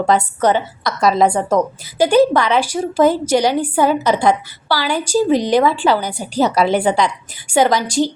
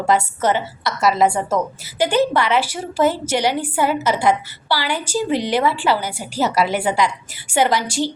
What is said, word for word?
Pass कर आकारला जातो. त्यातील बाराशे रुपये जलनिस्सारण अर्थात पाण्याची विल्हेवाट लावण्यासाठी आकारले जातात. सर्वांची